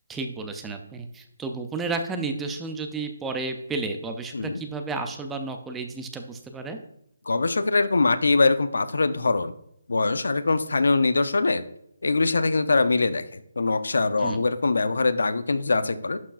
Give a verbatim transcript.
ঠিক বলেছেন আপনি। তো গোপনে রাখা নির্দেশন যদি পরে পেলে গবেষকরা হুম। কিভাবে আসল বা নকল এই জিনিসটা বুঝতে পারে? গবেষকেরা এরকম মাটি বা এরকম পাথরের ধরন, বয়স আর এরকম স্থানীয় নিদর্শনের এগুলির সাথে কিন্তু তারা মিলে দেখে। তো নকশা, রং হুম। বা এরকম ব্যবহারের দাগও কিন্তু যাচাই করেন।